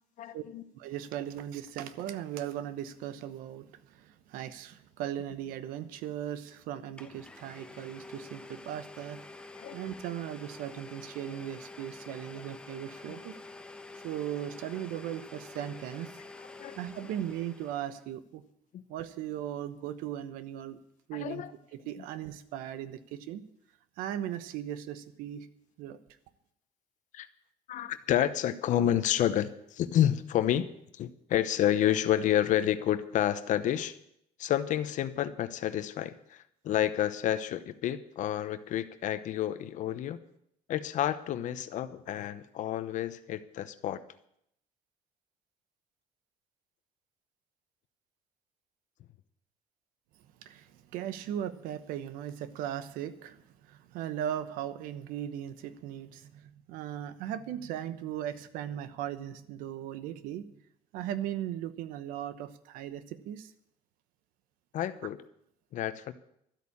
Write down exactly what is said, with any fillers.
So I just welcome in this sample and we are gonna discuss about nice culinary adventures from ambiguous Thai curries to simple pasta and some other certain things sharing recipes, challenges and favorite flavors. So starting with the very first sentence, I have been meaning to ask you what's your go-to and when you are feeling completely uninspired in the kitchen? I'm in a serious recipe rut. That's a common struggle. For me, it's uh, usually a really good pasta dish, something simple but satisfying, like a sasho e pepe or a quick aglio e olio. It's hard to mess up and always hit the spot. Cashew or pepe, you know, is a classic. I love how ingredients it needs. Uh, I have been trying to expand my horizons though lately. I have been looking a lot of Thai recipes. Thai food, that's fun.